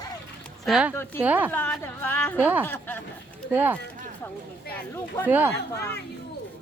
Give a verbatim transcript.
เสือเสือเสือเสือเสือ